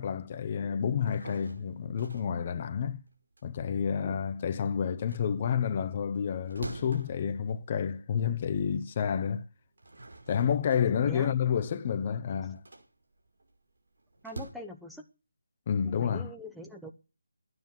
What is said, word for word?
lần chạy bốn mươi hai cây lúc ngoài Đà Nẵng á, mà chạy chạy xong về chấn thương quá nên là thôi bây giờ rút xuống chạy hai mươi mốt cây, không dám chạy xa nữa. Chạy hai mươi mốt cây thì nó kiểu là nó vừa sức mình thôi. À. hai mươi mốt cây là vừa sức. Ừ, đúng rồi. Như thế là đúng.